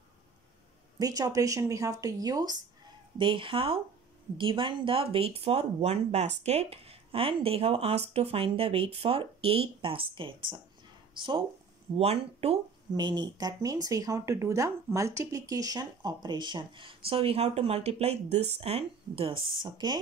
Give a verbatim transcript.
Which operation we have to use? They have given the weight for one basket and they have asked to find the weight for eight baskets. So one to many. That means we have to do the multiplication operation. So we have to multiply this and this. Okay.